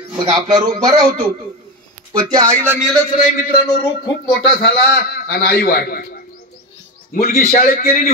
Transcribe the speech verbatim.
मग आपला रोग बरा होतो. पण त्या आईला नेलंच नाही मित्रांनो. रोग खूप मोठा झाला आणि आई वाढली. मुलगी शाळेत गेलेली